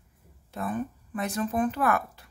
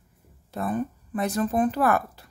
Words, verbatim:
Então, mais um ponto alto.